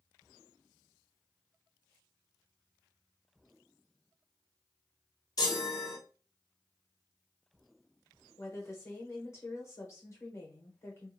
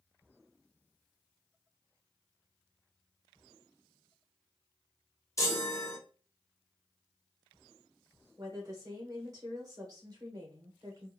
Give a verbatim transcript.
Whether the same immaterial substance remaining, there can